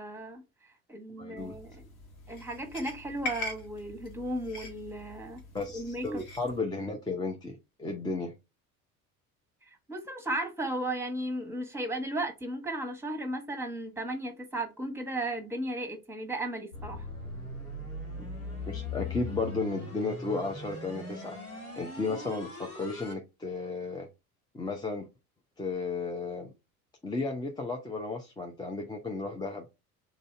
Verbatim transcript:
ال- بيروت. الحاجات هناك حلوة، والهدوم وال- بس والميك اب. الحرب اللي هناك يا بنتي ايه الدنيا؟ بص مش عارفة، هو يعني مش هيبقى دلوقتي، ممكن على شهر مثلا تمانية تسعة تكون كده الدنيا راقت، يعني ده أملي الصراحة. مش اكيد برضو ان الدنيا تروق على شهر تمانية تسعة. انتي مثلا ما بتفكريش انك ت... مثلا ت... ليه يعني ليه طلعتي برا مصر؟ ما انت عندك ممكن نروح دهب.